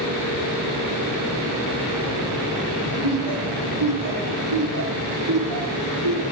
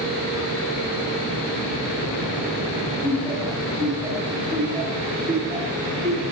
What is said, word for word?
(no speech)